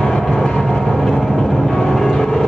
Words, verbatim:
(no speech)